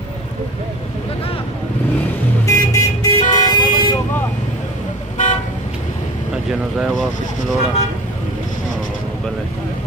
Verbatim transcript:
جنازه واخیست لوړه بله